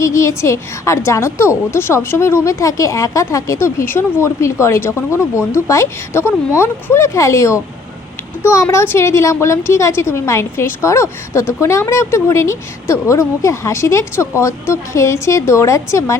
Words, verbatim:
গিয়েছে। আর জানো তো ও তো সবসময় রুমে থাকে, একা থাকে, তো ভীষণ বোর ফিল করে। যখন কোনো বন্ধু পায় তখন মন খুলে খেলে ও। তো আমরাও ছেড়ে দিলাম, বললাম ঠিক আছে তুমি মাইন্ড ফ্রেশ করো, ততক্ষণে আমরা একটু ঘুরে নিই। তো ওর মুখে হাসি দেখছো, কত খেলছে, দৌড়াচ্ছে, মানে